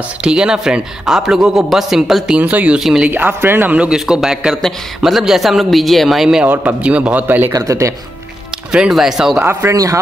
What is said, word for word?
ठीक है ना फ्रेंड, आप लोगों को बस सिंपल तीन सौ यूसी मिलेगी। अब फ्रेंड हम लोग इसको बैक करते हैं, मतलब जैसा हम लोग बीजीएमआई में और पबजी में बहुत पहले करते थे फ्रेंड वैसा होगा। अब फ्रेंड यहाँ